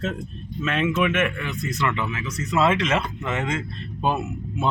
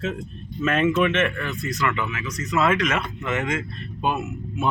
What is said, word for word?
ഇതൊക്കെ മാംഗോൻ്റെ സീസൺ കേട്ടോ. Mango season ആയിട്ടില്ല, അതായത് ഇപ്പോൾ